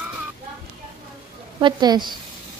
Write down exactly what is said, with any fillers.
What this?